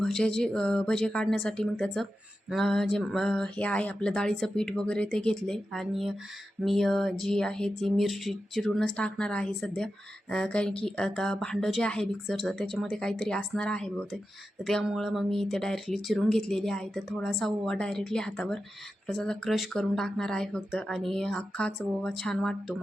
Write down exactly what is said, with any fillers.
भज्याची भजे काढण्यासाठी मग त्याचं जे हे आहे आपलं डाळीचं पीठ वगैरे ते घेतले आणि मी जी आहे ती मिरची चिरूनच टाकणार आहे सध्या, कारण की आता भांडं जे आहे मिक्सरचं त्याच्यामध्ये काहीतरी असणार आहे बहुतेक, तर त्यामुळं मग मी ते डायरेक्टली चिरून घेतलेली आहे. तर थोडासा ओवा डायरेक्टली हातावर त्याचा क्रश करून टाकणार आहे फक्त, आणि अख्खाच ओवा छान वाटतो.